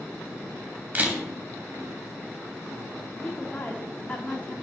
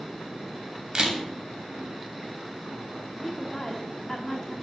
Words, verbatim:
At my